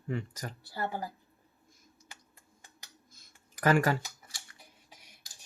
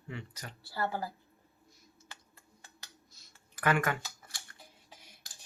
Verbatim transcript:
चल చేపల కాన్ కాన్